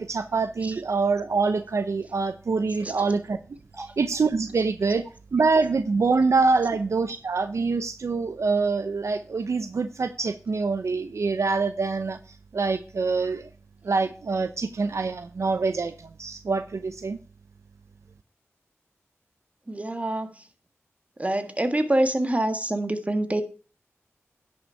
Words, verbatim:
chapati or aloo curry or puri with aloo curry. It suits very good. But with bonda like dosha, we used to uh, like it is good for chutney only eh, rather than like uh, like uh, chicken uh, non-veg items. What would you say? Yeah, like every person has some different take